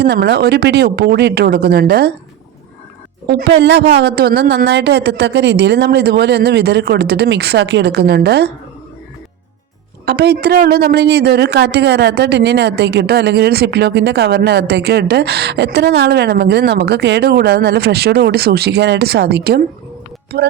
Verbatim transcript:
നമ്മൾ ഒരു പിടി ഉപ്പ് കൂടി ഇട്ട് കൊടുക്കുന്നുണ്ട്. ഉപ്പ് എല്ലാ ഭാഗത്തും ഒന്ന് നന്നായിട്ട് എത്തത്തക്ക രീതിയിൽ നമ്മൾ ഇതുപോലെ ഒന്ന് വിതറി കൊടുത്തിട്ട് മിക്സാക്കി എടുക്കുന്നുണ്ട്. അപ്പോൾ ഇത്രേ ഉള്ളൂ. നമ്മളിനി ഇതൊരു കാറ്റ് കയറാത്ത ടിന്നിനകത്തേക്ക് ഇട്ടോ അല്ലെങ്കിൽ ഒരു സിപ്ലോക്കിൻ്റെ കവറിനകത്തേക്കോ ഇട്ട് എത്ര നാൾ വേണമെങ്കിലും നമുക്ക് കേടുകൂടാതെ നല്ല ഫ്രഷോട് കൂടി സൂക്ഷിക്കാനായിട്ട് സാധിക്കും. പുറത്ത്